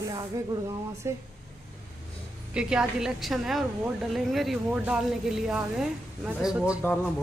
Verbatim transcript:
आ गए गुड़गांव से, क्योंकि आज इलेक्शन है और वोट डालेंगे। ये वोट डालने के लिए आ गए। मैं तो वोट डालना